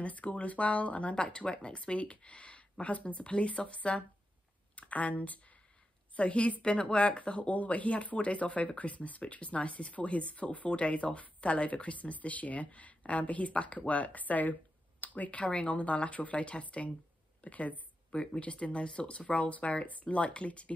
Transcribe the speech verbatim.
in the school as well, and I'm back to work next week. My husband's a police officer, and so he's been at work the whole, all the way. He had four days off over Christmas, which was nice. His four, his four, four days off fell over Christmas this year, um, but he's back at work. So we're carrying on with our lateral flow testing because we're, we're just in those sorts of roles where it's likely to be